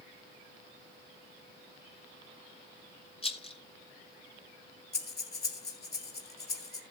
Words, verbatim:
(no speech)